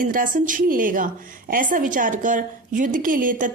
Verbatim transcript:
इंद्रासन छीन लेगा। ऐसा विचार कर युद्ध के लिए